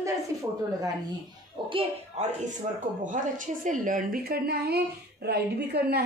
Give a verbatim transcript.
सुंदर सी फोटो लगानी है। ओके, और इस वर्क को बहुत अच्छे से लर्न भी करना है, राइट भी करना है।